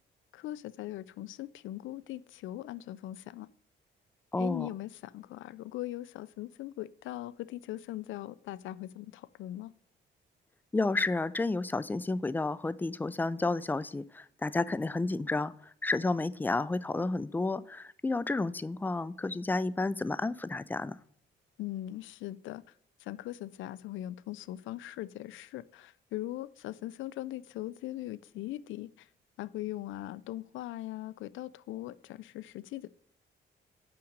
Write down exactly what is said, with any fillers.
科学家又重新评估地球安全风险了。哎，你有哦，没有想过啊，如果有小行星轨道和地球相交，大家会怎么讨论吗？要是啊真有小行星轨道和地球相交的消息，大家肯定很紧张，社交媒体啊会讨论很多。遇到这种情况，科学家一般怎么安抚大家呢？嗯，是的，像科学家就会用通俗方式解释，比如小行星撞地球几率极低，还会用啊动画呀、轨道图展示实际的。